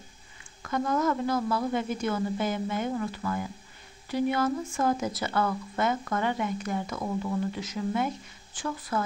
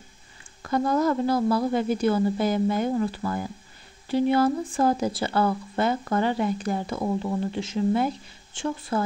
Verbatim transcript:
Kanala abunə olmağı və videonu bəyənməyi unutmayın. Dünyanın sadəcə ağ və qara rənglərdə olduğunu düşünmək çox sadədir.